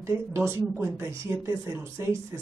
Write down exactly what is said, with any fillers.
dos cinco siete cero seis